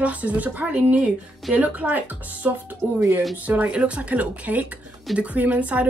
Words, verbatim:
clusters, which are apparently new. They look like soft Oreos, so like it looks like a little cake with the cream inside of